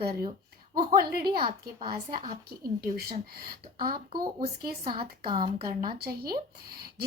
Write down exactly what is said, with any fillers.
कर रहे हो वो ऑलरेडी आपके पास है, आपकी इंट्यूशन। तो आपको उसके साथ काम करना चाहिए।